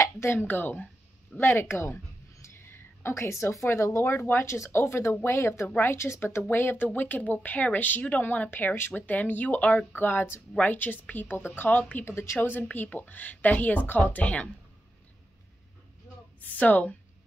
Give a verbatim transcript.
let them go. Let it go. Okay, so for the Lord watches over the way of the righteous, but the way of the wicked will perish. You don't want to perish with them. You are God's righteous people, the called people, the chosen people that he has called to him. So